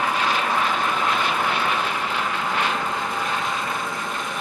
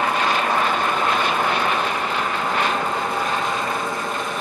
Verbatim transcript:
(no speech)